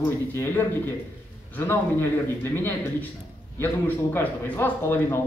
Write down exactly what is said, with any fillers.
двое детей аллергики, жена у меня аллергик. Для меня это лично. Я думаю, что у каждого из вас половина